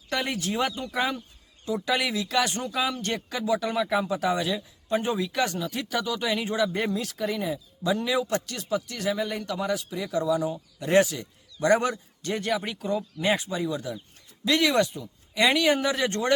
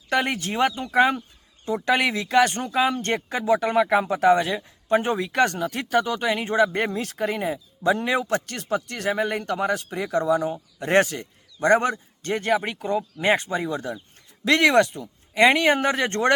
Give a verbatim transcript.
Totally જીવાતનું કામ, totally વિકાસનું કામ જે એક જ બોટલમાં કામ પતાવે છે. પણ જો વિકાસ નથી જ થતો તો એની જોડે બે મિક્સ કરીને બંને પચીસ પચીસ એમ એલ લઈને તમારે સ્પ્રે કરવાનો રહેશે, બરાબર. જે જે આપણી ક્રોપ મેક્સ પરિવર્તન. બીજી વસ્તુ એની અંદર જે જોડે